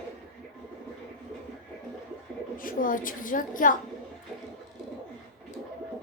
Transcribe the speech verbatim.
Şu açılacak ya.